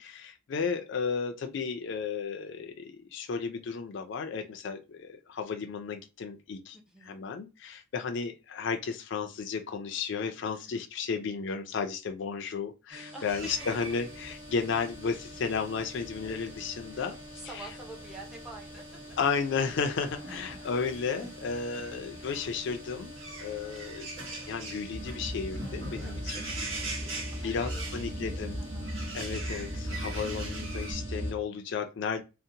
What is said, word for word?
Ve, eee, tabii, eee, şöyle bir durum da var. Evet, mesela, eee, havalimanına gittim ilk Hı hı. hemen ve, hani, herkes Fransızca konuşuyor ve Fransızca hiçbir şey bilmiyorum. Sadece, işte, bonjour veya, işte, hani, genel basit selamlaşma cümleleri dışında Sabah sabah bir yer, hep aynı. Aynen, öyle. Eee, böyle şaşırdım. Eee, yani, büyüleyici bir şehirdi benim için. Biraz Panikledim. Evet, evet. Havaalanında, işte, ne olacak, ner